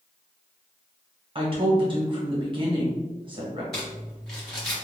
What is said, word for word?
"I told the Duke from the beginning," said Rebecca.